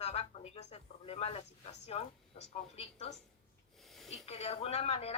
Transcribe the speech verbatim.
con ellos el problema, la situación, los conflictos, y que de alguna manera